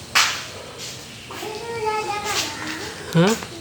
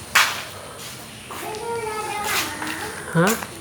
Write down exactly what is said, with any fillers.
Hah?